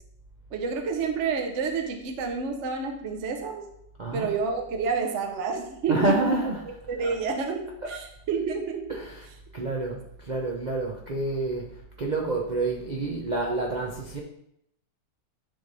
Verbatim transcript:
Pues yo creo que siempre, yo desde chiquita, a mí me gustaban las princesas, pero Ajá. yo quería besarlas. Ser ella. Claro, claro, claro. Qué, qué loco. Pero y, y la, la transición